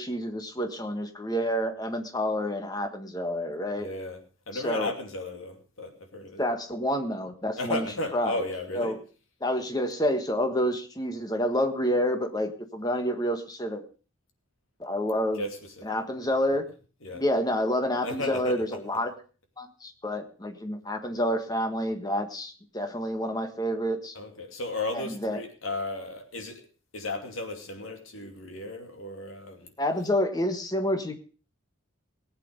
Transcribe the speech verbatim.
to the Switzerland. There's Gruyere, Emmentaler, and Appenzeller, right? Yeah, yeah. I've never so, had Appenzeller though, but I've heard of it. That's the one though. That's the one you should try. Oh yeah, really? So, I was just gonna say, so of those cheeses, like I love Gruyere, but like if we're gonna get real specific, I love an Appenzeller. Yeah. Yeah, no, I love an Appenzeller. There's a lot of ones, but like in the Appenzeller family, that's definitely one of my favorites. Okay, so are all those and three? Then, uh, is it is Appenzeller similar to Gruyere or? Um... Appenzeller is similar to